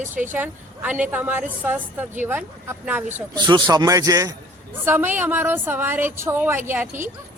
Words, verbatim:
Registration અને તમારું સ્વસ્થ જીવન અપનાવી શકો. શું સમય છે? સમય અમારો સવારે છ વાગ્યાથી